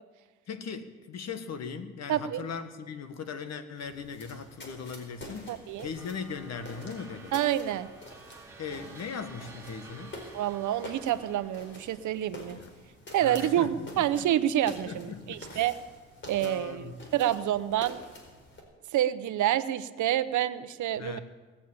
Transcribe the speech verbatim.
Peki bir şey sorayım. Yani Tabii. hatırlar mısın bilmiyorum. Bu kadar önem verdiğine göre hatırlıyor olabilirsin. Tabii. Teyzene gönderdin değil mi dedi? Aynen. Ee, ne yazmıştın teyzene? Vallahi onu hiç hatırlamıyorum. Bir şey söyleyeyim mi? Herhalde çok hani şey bir şey yazmışım. İşte e, Trabzon'dan sevgiler işte ben işte evet.